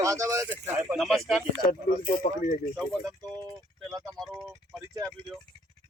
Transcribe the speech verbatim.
નમસ્કાર. સૌપ્રથમ તો પહેલા તમારો પરિચય આપી દો.